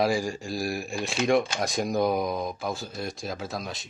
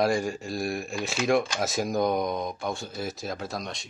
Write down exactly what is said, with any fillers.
el, el, el giro haciendo pausa, este, apretando allí.